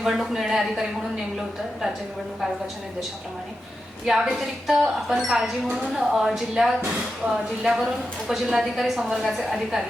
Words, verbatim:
निवडणूक निर्णय अधिकारी म्हणून नेमलं होतं राज्य निवडणूक आयोगाच्या निर्देशाप्रमाणे। या व्यतिरिक्त आपण काळजी म्हणून जिल्ह्या जिल्ह्यावरून उपजिल्हाधिकारी संवर्गाचे अधिकारी